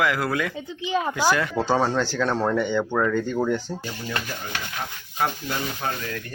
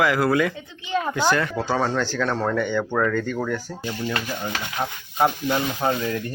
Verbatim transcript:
আহিব বোলে পিছে বতৰ মানুহ আহিছে কাৰণে মই এয়া পুৰা ৰেডি কৰি আছে বুনিয়া পূজা কাম ইমান মাহৰ ৰেডি